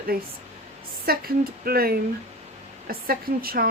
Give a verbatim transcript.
This second bloom, a second chance.